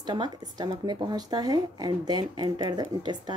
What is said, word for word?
stomach stomach में पहुंचता है and then enter the intestine